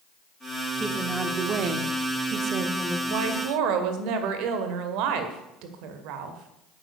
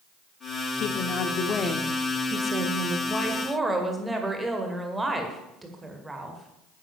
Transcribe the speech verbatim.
Keep him out of the way, he said. And his wife Laura was never ill in her life, declared Ralph.